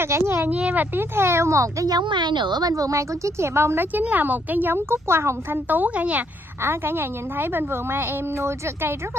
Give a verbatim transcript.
Cả nhà nha, và tiếp theo một cái giống mai nữa bên vườn mai của chiếc chè bông, đó chính là một cái giống cúc hoa hồng thanh tú cả nhà. À, cả nhà nhìn thấy bên vườn mai em nuôi cây rất là